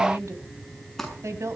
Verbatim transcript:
And they built